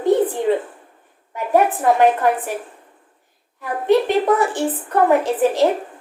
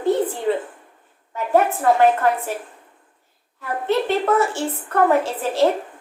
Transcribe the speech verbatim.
be zero. But that's not my concern. Helping people is common, isn't it?